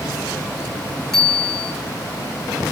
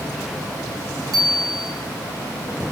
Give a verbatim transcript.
(no speech)